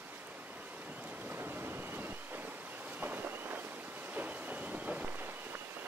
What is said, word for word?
(no speech)